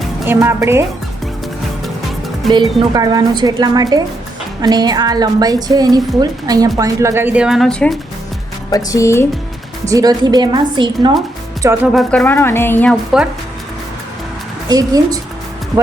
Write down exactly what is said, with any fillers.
એમાં આપણે બેલ્ટનું કાઢવાનું છે એટલા માટે. અને આ લંબાઈ છે એની ફૂલ, અહીંયા પોઈન્ટ લગાવી દેવાનો છે. પછી ઝીરોથી બેમાં સીટનો ચોથો ભાગ કરવાનો અને અહીંયા ઉપર એક ઇંચ